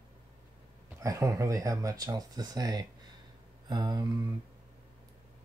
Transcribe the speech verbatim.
I don't really have much else to say. Um,